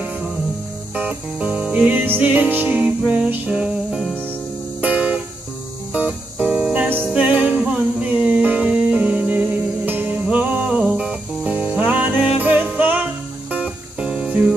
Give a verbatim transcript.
Isn't she precious? Less than one minute. Oh, I never thought through